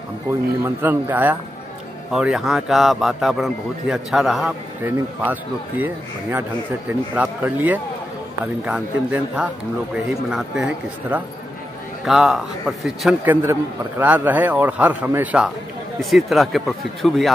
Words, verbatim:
हमको निमंत्रण आया और यहाँ का वातावरण बहुत ही अच्छा रहा। ट्रेनिंग पास लोग किए, बढ़िया ढंग से ट्रेनिंग प्राप्त कर लिए। अब इनका अंतिम दिन था। हम लोग यही मनाते हैं कि इस तरह का प्रशिक्षण केंद्र बरकरार रहे और हर हमेशा इसी तरह के प्रशिक्षु भी